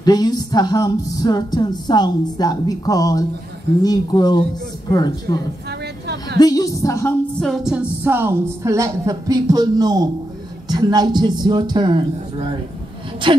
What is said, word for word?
They used to hum certain songs that we call Negro spiritual. They used to hum certain songs to let the people know tonight is your turn. That's right.